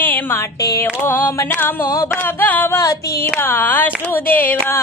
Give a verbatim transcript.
માટે ઓમ નમો ભગવતી વાસુદેવા।